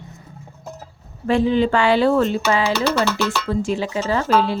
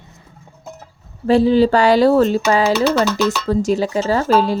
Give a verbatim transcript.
వెల్లుల్లిపాయలు, ఉల్లిపాయలు, one tea spoon జీలకర్ర, వెల్లుల్లి